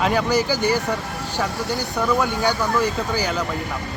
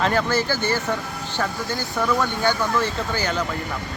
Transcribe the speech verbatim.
आणि आपलं एकच ध्येय सर, शांततेने सर्व लिंगायत बांधव एकत्र यायला पाहिजे आपले.